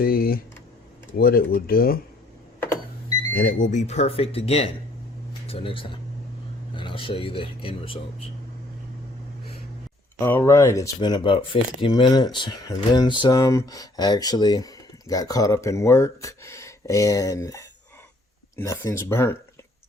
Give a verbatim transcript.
See what it will do, and it will be perfect again. Until next time, and I'll show you the end results. All right, it's been about fifty minutes and then some. I actually got caught up in work and nothing's burnt.